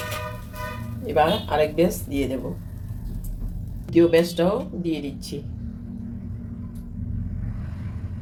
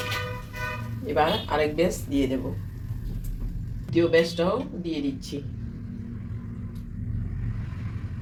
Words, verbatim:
এবার আরেক ব্যাচ দিয়ে দেব, দ্বিতীয় ব্যাচটাও দিয়ে দিচ্ছি।